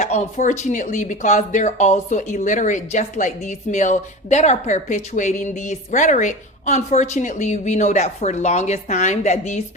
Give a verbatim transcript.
unfortunately, because they're also illiterate, just like these males that are perpetuating these rhetoric, unfortunately, we know that for the longest time that these